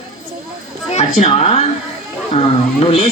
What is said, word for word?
వచ్చినావా నువ్వు